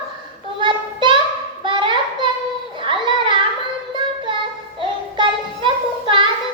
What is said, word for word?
ಮತ್ತೆ ಭರತ ಅಲ್ಲ ರಾಮನ ಕಲಿಸಬೇಕು ಕಾದ